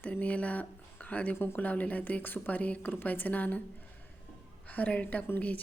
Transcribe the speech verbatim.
तर मी याला हळदी कुंकू लावलेला आहे. तर एक सुपारी, एक रुपयाचं नाणं, हरळ टाकून घ्यायची.